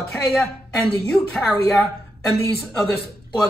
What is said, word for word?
Achaia and the eukarya, and these are this or